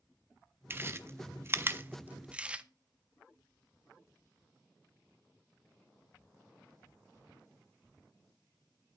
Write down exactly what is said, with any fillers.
(no speech)